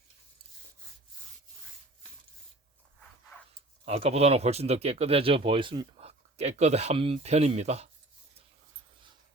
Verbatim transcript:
아까보다는 훨씬 더 깨끗해져 보였습니다. 깨끗한 편입니다.